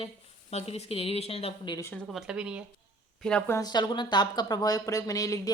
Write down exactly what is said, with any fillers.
बाकी इसकी डेरिवेशन है तो आपको डेरिवेशन का मतलब ही नहीं है। फिर आपको यहाँ से चालू करना ताप का प्रभाव प्रयोग मैंने ये लिख दिया।